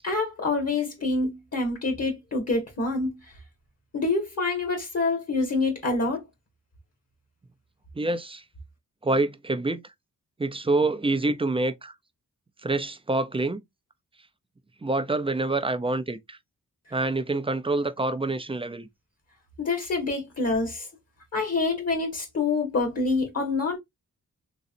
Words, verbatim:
I've always been tempted to get one. Do you find yourself using it a lot? Yes, quite a bit. It's so easy to make fresh sparkling water whenever I want it, and you can control the carbonation level. That's a big plus. I hate when it's too bubbly or not